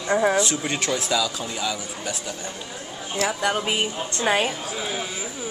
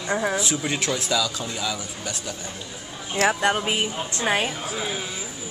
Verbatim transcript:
Uh-huh. Super Detroit style, Coney Island, best stuff ever. Yep, that'll be tonight. Mm.